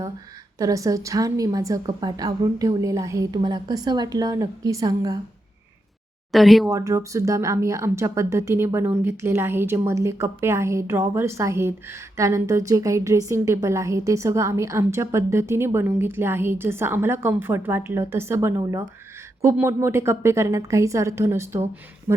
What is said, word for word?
तर असं छान मी माझं कपाट आवरून ठेवलेलं आहे. तुम्हाला कसं वाटलं नक्की सांगा. तर हे वॉर्डरोबसुद्धा आम्ही आमच्या पद्धतीने बनवून घेतलेलं आहे. जे मधले कप्पे आहेत, ड्रॉवर्स आहेत, त्यानंतर जे काही ड्रेसिंग टेबल आहे ते सगळं आम्ही आमच्या पद्धतीने बनवून घेतले आहे. जसं आम्हाला कम्फर्ट वाटलं तसं बनवलं. खूप मोठमोठे कप्पे करण्यात काहीच अर्थ नसतो.